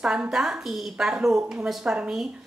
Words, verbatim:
espanta i parlo només per mi,